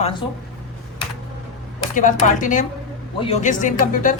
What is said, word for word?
आंसू। उसके बाद पार्टी नेम वो योगेश जैन कंप्यूटर,